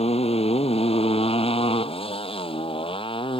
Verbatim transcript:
(no speech)